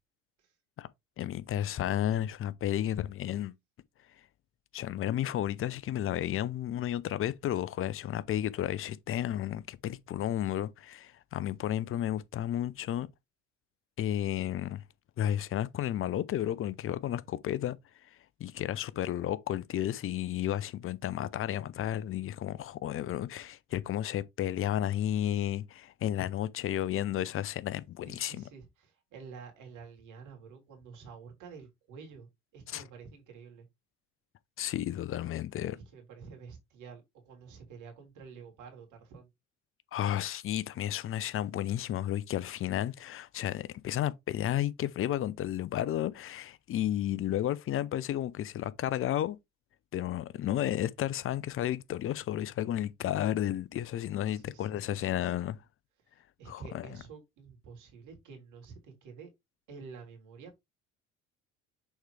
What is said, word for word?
Ah, y a mí Tarzán es una peli que también, o sea, no era mi favorita, así que me la veía una y otra vez, pero joder, si una peli que tú la dices, "Damn, qué peliculón, bro". A mí, por ejemplo, me gustaba mucho eh, las escenas con el malote, bro, con el que iba con la escopeta y que era súper loco el tío ese y iba simplemente a matar y a matar y es como, joder, bro. Y el cómo se peleaban ahí en la noche lloviendo, esa escena es Sí, buenísima. sí. En la, en la liana, bro, cuando se ahorca del cuello. Es que me parece increíble. Sí, totalmente. Es que me parece bestial. O cuando se pelea contra el leopardo, Tarzán. Ah, sí, también es una escena buenísima, bro, y que al final, o sea, empiezan a pelear y que flipa contra el leopardo, y luego al final parece como que se lo ha cargado, pero no, es Tarzán que sale victorioso, bro, y sale con el cadáver del tío, ese, no sé si te Sí, acuerdas de sí. esa escena, ¿no? Es que Joder. eso imposible que no se te quede en la memoria